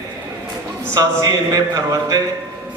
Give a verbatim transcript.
سازی می پرورده